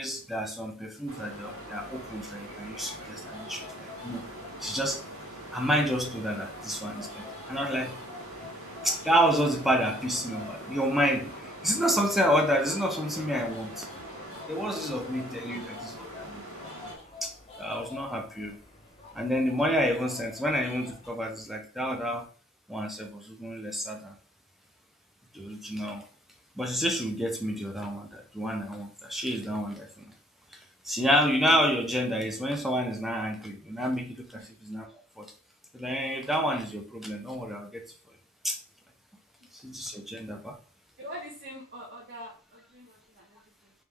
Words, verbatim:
Yes, there are some perfumes that they are, they are open so you can use to test and she was like, no. She just her mind just told her that this one is better. And I was like, that was just the part that pissed me off. Your mind. This is not something I ordered, this is not something me I want. There was this of me telling you that this is what I want. I was not happy. And then the money I even sent, when I even discovered it's like that other one said was even lesser than the original. But she said she will get me the other one, that the one I want. That she is that one that you know. See now you know how your gender is when someone is not angry, you now make it look as if it's not fault. So like if that one is your problem, don't worry, I'll get it for you. Like, since it's your gender, but You want the same uh, other